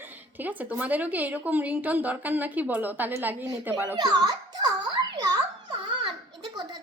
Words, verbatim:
ঠিক আছে, তোমাদেরও কি এরকম রিংটোন দরকার নাকি বলো, তাহলে লাগিয়ে নিতে পারো।